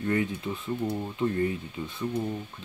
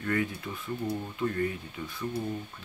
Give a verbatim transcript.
유에이디도 쓰고 또 유에이디도 쓰고